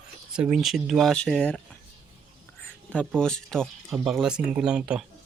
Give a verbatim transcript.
sa windshield washer. Tapos ito, babaklasin ko lang to.